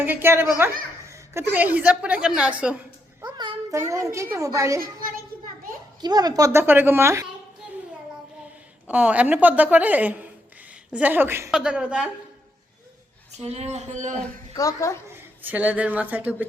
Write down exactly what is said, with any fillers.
কে রে বাবা তুমি এই হিজাব পরে কেন আসো তাহলে কি করবো বাইরে কিভাবে পর্দা করে গো মা ও এমনি পর্দা করে যাই হোক পর্দা করে দান ছেলেরা হলো ছেলেদের মাথায় টুপি